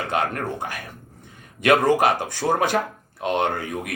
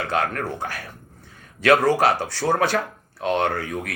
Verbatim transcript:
सरकार ने रोका है। जब रोका तब शोर मचा और योगी